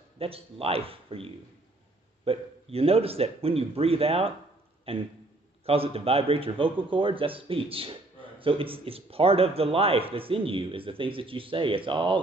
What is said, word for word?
That's life for you. But you notice that when you breathe out and cause it to vibrate your vocal cords, that's speech. Right. So it's it's part of the life that's in you, is the things that you say. It's all